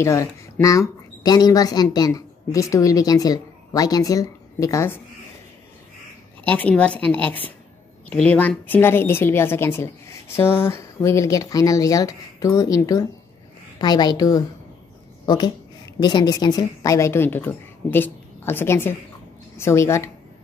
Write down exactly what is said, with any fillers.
error. Now tan inverse and tan, these two will be cancelled. Why cancel? Because x inverse and x, it will be one. Similarly, this will be also cancelled. So we will get final result two into pi by two. Okay, this and this cancel, pi by two into two. This also cancel. So we got